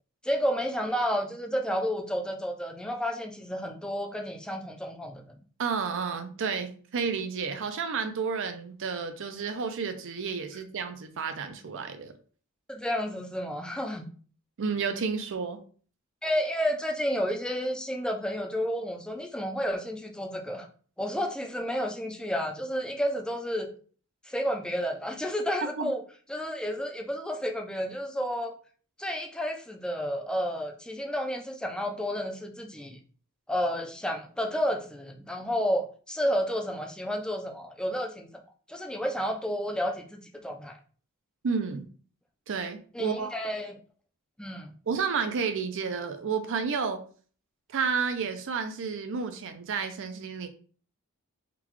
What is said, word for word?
结果没想到，就是这条路走着走着，你会发现其实很多跟你相同状况的人。嗯嗯，对，可以理解，好像蛮多人的，就是后续的职业也是这样子发展出来的。是这样子是吗？嗯，有听说。因为因为最近有一些新的朋友就会问我说：“你怎么会有兴趣做这个？”我说：“其实没有兴趣啊，就是一开始都是谁管别人啊，就是当然是顾，就是也是也不是说谁管别人，就是说最一开始的呃起心动念是想要多认识自己呃想的特质，然后适合做什么，喜欢做什么，有热情什么，就是你会想要多了解自己的状态。嗯，对，你应我该嗯我算蛮可以理解的。我朋友他也算是目前在身心灵。